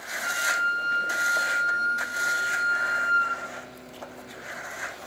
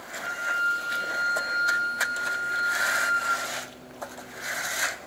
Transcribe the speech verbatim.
(no speech)